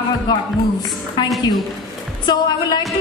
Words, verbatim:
God moves. Thank you. So I would like to